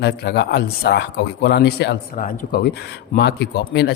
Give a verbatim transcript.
naglaga al-sarah kawi. Wala ni si al-sarah juga kawi maki kop min